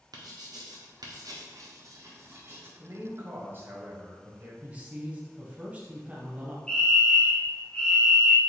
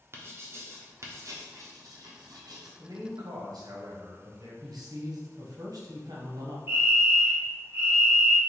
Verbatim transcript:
The main cause, however, of their disease refers to the common law.